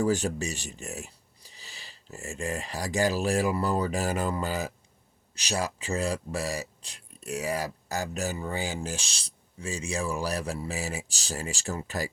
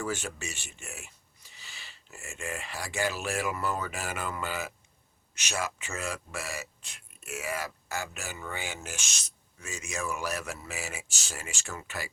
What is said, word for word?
It was a busy day. It, uh, I got a little more done on my shop truck, but yeah, I've, I've done ran this video eleven minutes, and it's going to take